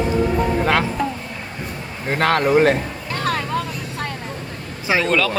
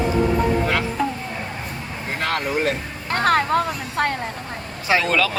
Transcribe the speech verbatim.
นะดูหน้ารู้เลยถ่ายว่ามันเป็นไส้อะไรทำไมใส่อูแล้ว